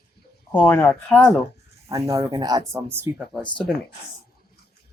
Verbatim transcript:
corn or callo, and now we're going to add some sweet peppers to the mix.